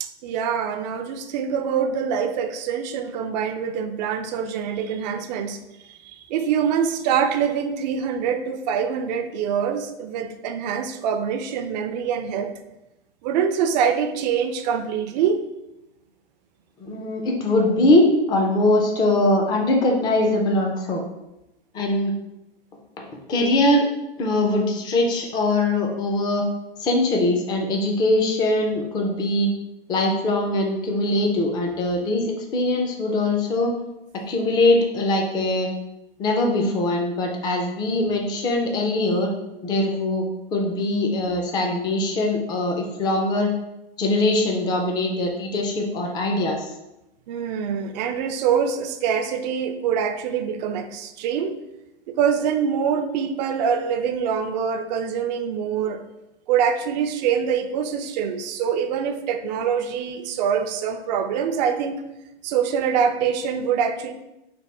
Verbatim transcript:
Yeah, now just think about the life extension combined with implants or genetic enhancements. If humans start living three hundred to five hundred years with enhanced cognition, memory, and health, wouldn't society change completely? Mm, it would be almost uh, unrecognizable also. And career uh, would stretch or over centuries, and education could be lifelong and cumulative, and uh, these experience would also accumulate uh, like a never before. And but as we mentioned earlier, there wo- could be uh, stagnation uh, if longer generation dominate their leadership or ideas. Hmm. And resource scarcity would actually become extreme because then more people are living longer, consuming more, could actually strain the ecosystems. So even if technology solves some problems, I think social adaptation would actually